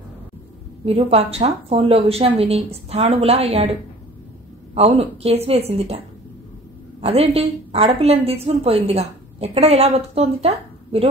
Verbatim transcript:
విరూపాక్ష ఫోన్లో విషయం విని స్థాణువులా అయ్యాడు. అవును, కేసు వేసిందిట. అదేంటి, ఆడపిల్లని తీసుకుని పోయిందిగా, ఎక్కడ ఎలా బతుకుతోందిట?